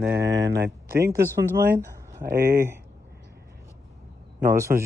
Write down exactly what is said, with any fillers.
Then I think this one's mine. I no, this one's